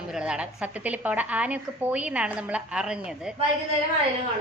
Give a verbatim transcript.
ഇവരുള്ളതാണ്. സത്യത്തിൽ ഇപ്പോൾ അവിടെ ആനയൊക്കെ പോയി എന്നാണ് നമ്മൾ അറിഞ്ഞത്. വൈകുന്നേരം